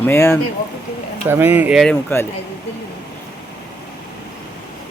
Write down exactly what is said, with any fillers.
സമയം സമയം ഏഴ് മുക്കാൽ.